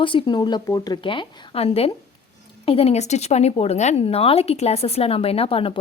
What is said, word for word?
Opposite நூலில் போட்டிருக்கேன். And then இதை நீங்கள் ஸ்டிச் பண்ணி போடுங்க. நாளைக்கு கிளாஸஸில் நம்ம என்ன பண்ண போகிறோம்